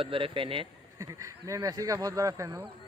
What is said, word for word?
बहुत बड़े फैन है। मैं मेसी का बहुत बड़ा फैन हूँ।